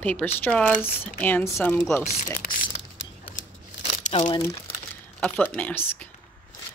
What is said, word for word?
paper straws, and some glow sticks. Oh, and a foot mask.